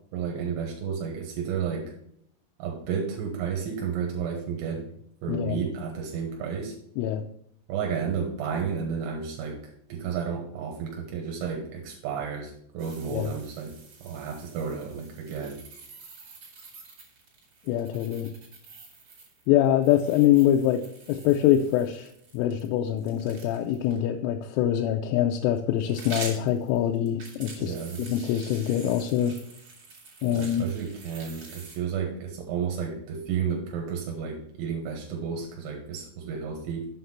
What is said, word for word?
or like any vegetables, like it's either like a bit too pricey compared to what I can get for Yeah, meat at the same price, yeah, or like I end up buying it and then I'm just like, because I don't often cook it, it just like expires, grows mold. yeah, I'm just like, oh, I have to throw it out like again. yeah, totally. Yeah, that's, I mean, with like, especially fresh vegetables and things like that, you can get like frozen or canned stuff, but it's just not as high quality. It just Yeah, doesn't taste as good, also. Um, especially canned. It feels like it's almost like defeating the purpose of like eating vegetables because like it's supposed to be healthy.